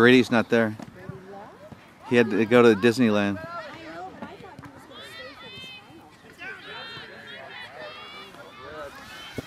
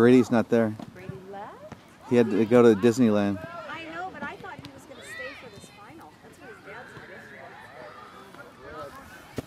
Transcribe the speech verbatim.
Brady's not there. Brady left? He had to go to Disneyland. I know, but I thought he was going to stay for this final.